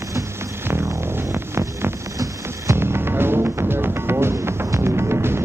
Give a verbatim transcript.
I hope that God